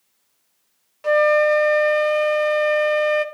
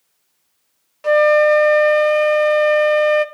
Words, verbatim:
(no speech)